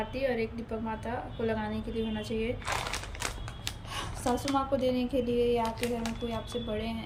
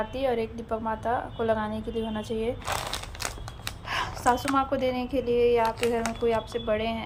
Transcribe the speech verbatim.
और एक दीपक माता को लगाने के लिए होना चाहिए। सासू माँ को देने के लिए, या आपके घर में कोई आपसे बड़े हैं